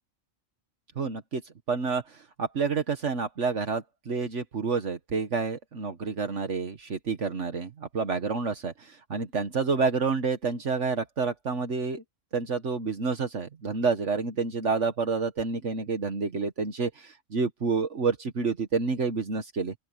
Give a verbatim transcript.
हो, नक्कीच. पण अ, आपल्याकडे कसं आहे ना, आपल्या घरातले जे पूर्वज आहेत, ते काय नोकरी करणारे, शेती करणारे, आपला बॅकग्राऊंड असा आहे आणि त्यांचा जो बॅकग्राऊंड आहे, त्यांच्या काय रक्ता-रक्तामध्ये त्यांचा तो बिझनेसच आहे, धंदाच आहे. कारण की त्यांचे दादा-परदादा त्यांनी काही ना काही धंदे केले. त्यांचे जे पू वरची पिढी होती, त्यांनी काही बिझनेस केले.